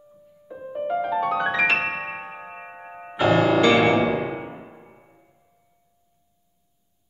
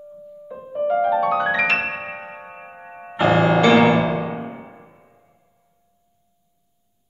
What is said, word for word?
(no speech)